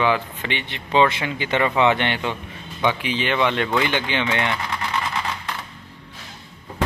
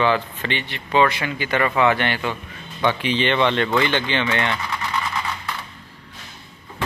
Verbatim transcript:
बाद fridge portion की तरफ आ जाएं तो बाकी ये वाले वही लगे हुए हैं।